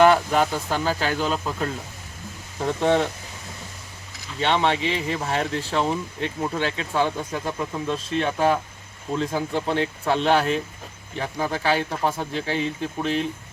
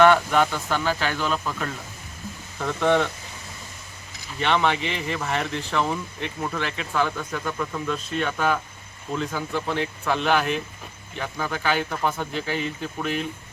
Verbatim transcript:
जात असताना चाळीसगावला पकडलं. खरं तर यामागे हे बाहेर देशाहून एक मोठं रॅकेट चालत असल्याचा प्रथमदर्शी आता पोलिसांचं पण एक चाललं आहे. यातनं आता काय तपासात जे काही येईल ते पुढे येईल.